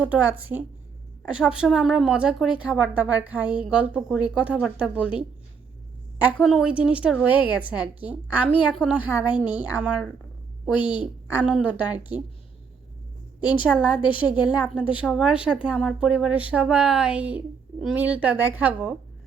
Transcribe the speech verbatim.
ছোট আছি, সবসময় আমরা মজা করে খাবার দাবার খাই, গল্প করি, কথাবার্তা বলি। এখনও ওই জিনিসটা রয়ে গেছে আর কি। আমি এখনও হারাইনি আমার ওই আনন্দটা আর কি। ইনশাল্লাহ দেশে গেলে আপনাদের সবার সাথে আমার পরিবারের সবাই মিলটা দেখাবো।